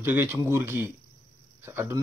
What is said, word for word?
jógee ci nguur gi sa àdduna